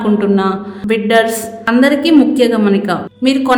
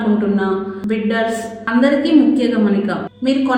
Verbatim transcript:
అనుకుంటున్నా బిడ్డర్స్ అందరికీ ముఖ్య గమనిక, మీరు